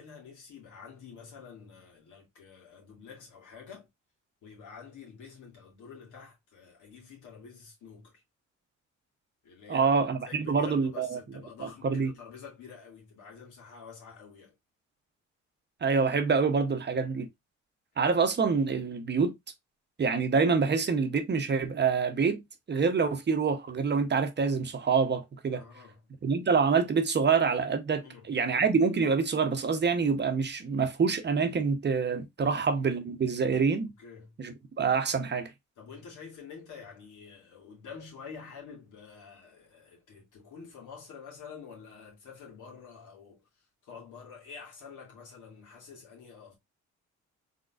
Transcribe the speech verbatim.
انا نفسي يبقى عندي مثلا لك دوبلكس او حاجه، ويبقى عندي البيزمنت او الدور اللي تحت آه، اجيب فيه ترابيزه سنوكر، اللي هي اه انا تبقى زي بحب برضو البلياردو ال- بس بتبقى ضخمه الافكار كده، دي. ترابيزه كبيره قوي، تبقى عايزه مساحه واسعه قوي يعني. ايوه بحب قوي برضو الحاجات دي. عارف اصلا البيوت، يعني دايما بحس ان البيت مش هيبقى بيت غير لو فيه روح، غير لو انت عارف تعزم صحابك وكده. اه. لكن انت لو عملت بيت صغير على قدك، يعني عادي ممكن يبقى بيت صغير، بس قصدي يعني يبقى مش ما فيهوش اماكن ت- ترحب بال- بالزائرين، اوكي. مش بيبقى احسن حاجه. طب وانت شايف ان انت يعني قدام شوية حابب آه، ت- تكون في مصر مثلا، ولا تسافر بره او تقعد بره؟ ايه احسن لك مثلا؟ حاسس انهي افضل؟